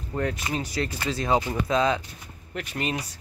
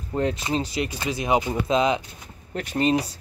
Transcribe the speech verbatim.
which means Jake is busy helping with that, which means